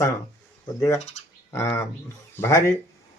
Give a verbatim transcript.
కొద్దిగా భారీ